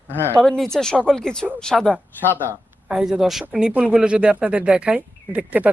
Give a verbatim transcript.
হ্যাঁ, তবে নিচে সকল কিছু সাদা সাদা। এই যে দর্শক নিপুল গুলো যদি আপনাদের দেখাই, দেখতে পাচ্ছেন